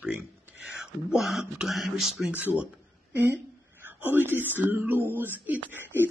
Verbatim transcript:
Spring. What happened to Irish Spring soap? Eh? How it is lose it, it